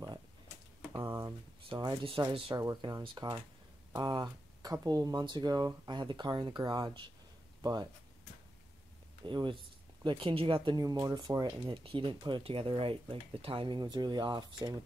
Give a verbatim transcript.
But um, so I decided to start working on his car. A uh, couple months ago, I had the car in the garage, but it was like Kinji got the new motor for it, and it, he didn't put it together right. Like the timing was really off. Same with